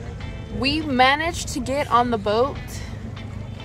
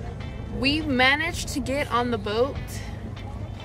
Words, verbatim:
We managed to get on the boat